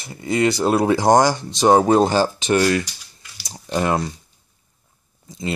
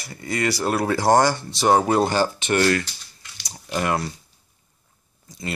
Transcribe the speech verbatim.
is a little bit higher, so I will have to um, you